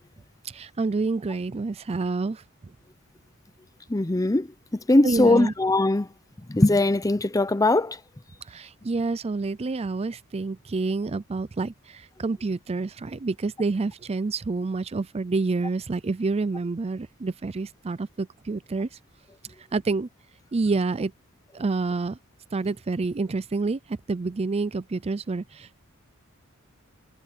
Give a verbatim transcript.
I'm doing great myself. Mm-hmm. It's been so Yeah. long. Is there anything to talk about? Yeah, so lately I was thinking about like computers, right? Because they have changed so much over the years. Like if you remember the very start of the computers, I think yeah, it uh started very interestingly. At the beginning, computers were